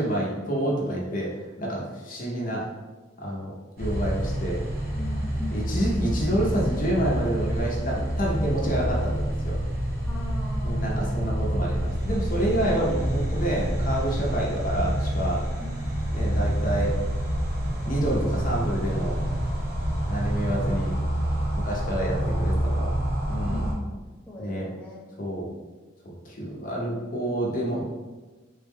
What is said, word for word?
バイトとか言ってなんか不思議なあの両替をして一時期いちドル札じゅうえんまでまでお願いしたら多分手持ちがなかったと思うんですよ。なんかそんなこともあります。でもそれ以外は本当ねカード社会だから私は、ね、大体にドルとかさんドルでも何も言わずに昔からやってくれてたから、うん、そうですね。そうそう キューアール コードでも